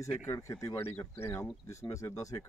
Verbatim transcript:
बीस एकड़ खेती बाड़ी करते हैं हम, जिसमें से दस एकड़